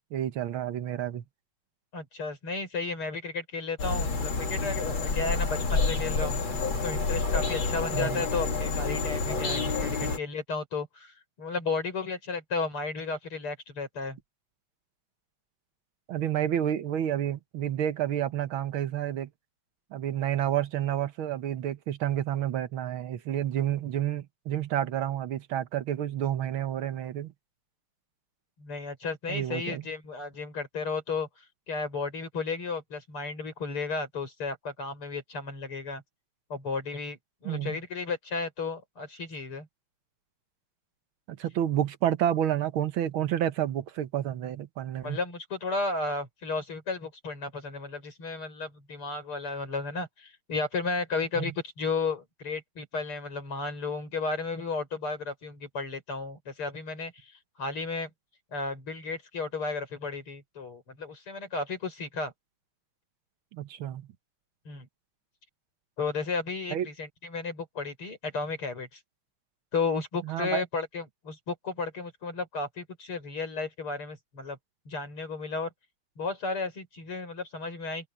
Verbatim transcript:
यही चल रहा है अभी मेरा भी। अच्छा नहीं सही है, मैं भी क्रिकेट खेल लेता हूँ। मतलब क्रिकेट क्या है ना, बचपन से खेल रहा हूँ तो इंटरेस्ट काफी अच्छा बन जाता है। तो अपनी खाली टाइम में क्या है, क्रिकेट क्रिकेट खेल लेता हूँ तो मतलब बॉडी को भी अच्छा लगता है और माइंड भी काफी रिलैक्स्ड रहता है। अभी मैं भी वही वही अभी अभी देख, अभी अपना काम कैसा है देख। अभी नाइन आवर्स टेन आवर्स अभी देख सिस्टम के सामने बैठना है, इसलिए जिम जिम जिम स्टार्ट करा हूँ। अभी स्टार्ट करके कुछ दो महीने हो रहे मेरे। नहीं अच्छा नहीं अभी वो सही है, चल। जिम जिम करते रहो तो क्या है, बॉडी भी खुलेगी और प्लस माइंड भी खुलेगा, तो उससे आपका काम में भी अच्छा मन लगेगा और बॉडी भी मतलब हम्म। शरीर के लिए भी अच्छा है, तो अच्छी चीज है। अच्छा, तू बुक्स पढ़ता बोला ना, कौन से कौन से टाइप का बुक्स पसंद है पढ़ने में? मतलब मुझको थोड़ा फिलोसफिकल बुक्स पढ़ना पसंद है, मतलब जिसमें मतलब दिमाग वाला मतलब है ना। या फिर मैं कभी कभी हम्म। कुछ जो ग्रेट पीपल हैं, मतलब महान लोगों, उनके बारे में भी ऑटोबायोग्राफी उनकी पढ़ लेता हूँ। जैसे अभी मैंने हाल ही में बिल गेट्स की ऑटोबायोग्राफी पढ़ी थी, तो मतलब उससे मैंने काफी कुछ सीखा। अच्छा। हम्म। तो जैसे अभी एक भाई। रिसेंटली मैंने बुक पढ़ी थी एटॉमिक हैबिट्स। तो उस बुक हाँ भाई। से पढ़ के उस बुक को पढ़ के मुझको मतलब काफी कुछ रियल लाइफ के बारे में मतलब जानने को मिला, और बहुत सारे ऐसी चीजें मतलब समझ में आई